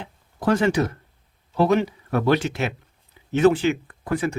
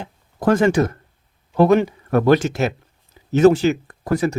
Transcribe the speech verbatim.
콘센트 혹은 멀티탭, 이동식 콘센트